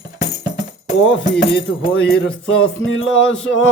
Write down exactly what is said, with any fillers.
ও ফিরিত হইর sauce নীল